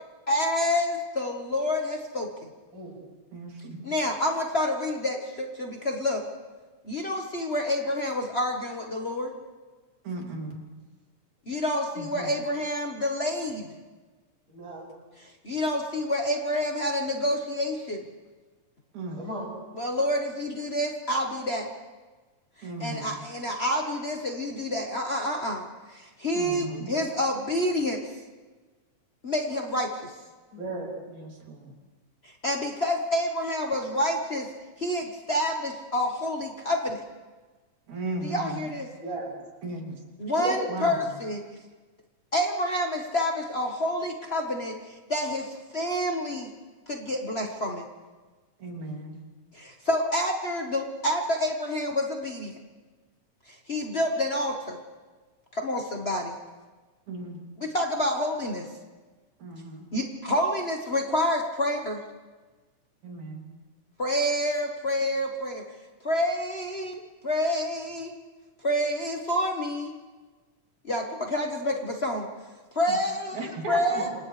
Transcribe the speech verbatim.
as the Lord has spoken. Now, I want y'all to read that scripture because, look, you don't see where Abraham was arguing with the Lord. Mm-mm. You don't see where Abraham delayed. No. You don't see where Abraham had a negotiation. Mm-hmm. Well, Lord, if you do this, I'll do that. Mm-hmm. And, I, and I'll do this if you do that. Uh-uh, uh-uh. He, mm-hmm. his obedience made him righteous. Yes. And because Abraham was righteous, he established a holy covenant. Mm-hmm. Do y'all hear this? Yes. One person, Abraham established a holy covenant that his family could get blessed from it. Amen. So after, the, after Abraham was obedient, he built an altar. Come on, somebody. Mm-hmm. We talk about holiness. Mm-hmm. You, holiness requires prayer. Amen. Prayer, prayer, prayer. Pray, pray, pray for me. Yeah, can I just make up a song? Pray, pray,